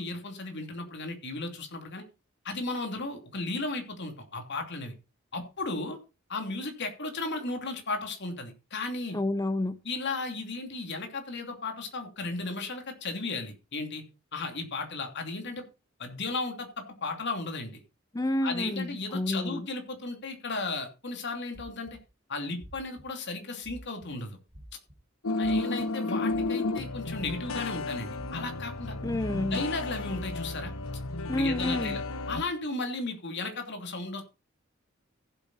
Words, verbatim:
Earphones అది వింటున్నప్పుడు గాని, టీవీలో చూస్తున్నప్పుడు గాని, అది మనం అందులో ఒక లీలం అయిపోతూ ఉంటాం. ఆ పాటలనేవి. అప్పుడు ఆ మ్యూజిక్ ఎక్కడొచ్చినా మనకు నోట్లోంచి పాటొస్తూ ఉంటది. కానీ అవునవును. ఇలా ఇదేంటి ఎనకాతల ఏదో పాటొస్తే ఒక రెండు నిమిషాలకి అది చదివేయాలి. ఏంటి? ఆహా! ఈ పాటిలా. అదేంటంటే పద్యంలా ఉంటది తప్ప పాటలా ఉండదండి. హ్మ్. అదేంటంటే ఏదో అవునవును. చదువుకెళ్ళిపోతుంటే ఇక్కడ కొన్ని సార్లు ఏంటవుద్దంటే, ఆ లిప్ అనేది కూడా సరిగ్గా సింక్ అవుతూ ఉండదు. నేనైతే వాటికైతే కొంచెం నెగెటివ్‌గానే ఉంటానండి. అలా కాకుండా హ్మ్. డైలాగులవి ఉంటాయి చూసారా? ఇప్పుడు హ్మ్. ఏదైనా హ్మ్. డైలాగ్ అలాంటివి మళ్ళీ మీకు ఎనకాతల ఒక సౌండొ